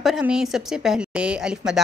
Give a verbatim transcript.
पर हमें सबसे पहले अलिफ मद